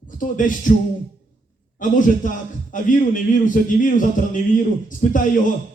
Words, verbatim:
Хто десь чув, а може так, а віру, не віру, сьогодні віру, завтра не віру. Спитай його,